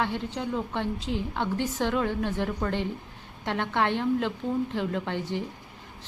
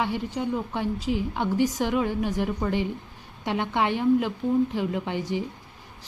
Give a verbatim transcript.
बाहेरच्या लोकांची अगदी सरळ नजर पडेल, त्याला कायम लपवून ठेवलं पाहिजे.